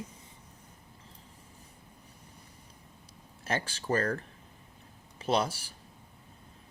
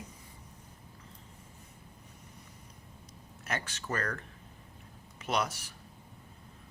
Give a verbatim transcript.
x squared plus